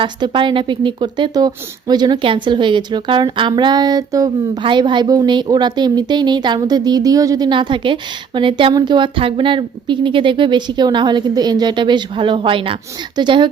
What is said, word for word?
আসতে পারে না পিকনিক করতে, তো ওই জন্য ক্যান্সেল হয়ে গেছিলো। কারণ আমরা তো ভাই ভাই বউ নেই, ওরা তো এমনিতেই নেই, তার মধ্যে দিদিও যদি না থাকে মানে তেমন কেউ আর থাকবে না। আর পিকনিকে দেখবে বেশি কেউ না হলে কিন্তু এনজয়টা বেশ ভালো হয় না। তো যাই হোক